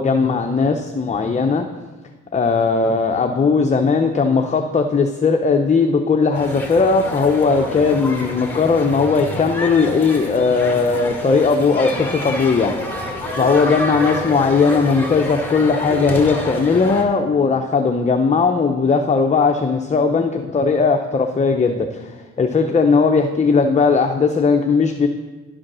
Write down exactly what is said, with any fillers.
جمع ناس معينة. أبوه زمان كان مخطط للسرقة دي بكل حذافيرها، فهو كان مقرر إن هو يكمل إيه طريق أبوه أو خطة أبوه يعني. فهو جمع ناس معينة ممتازة في كل حاجة هي بتعملها، وراح خدهم جمعهم ودخلوا بقى عشان يسرقوا بنك بطريقة احترافية جدا. الفكرة إن هو بيحكي لك بقى الأحداث اللي مش بت